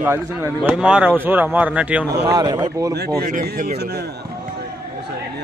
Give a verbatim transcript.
भाई मार छोरा मार नटिया मार है भाई बोल